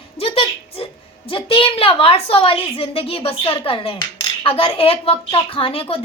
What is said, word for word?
जो जो तीन वार्सों वाली ज़िंदगी बसर कर रहे हैं, अगर एक वक्त का खाने को